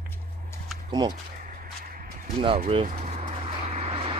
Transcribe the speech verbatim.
Come on. You're not real.